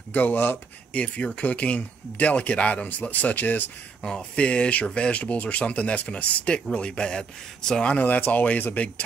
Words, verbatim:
go up if you're cooking delicate items such as uh, fish or vegetables or something that's going to stick really bad. So I know that's always a big